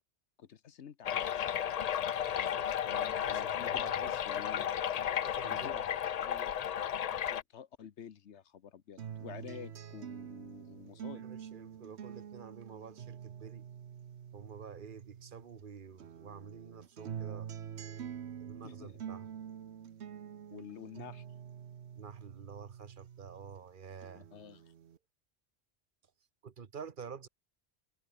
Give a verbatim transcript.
كنت بتحس إن أنت عايش. طاقة البال يا خبر أبيض وعراك ومصايب. ماشي بيبقى كل اتنين عاملين مع بعض شركة بالي، هما بقى ايه بيكسبوا وبي... وعاملين نفسهم كده المخزن بتاعهم. وال... والنحل النحل اللي هو الخشب ده اه ياه. كنت بتطير طيارات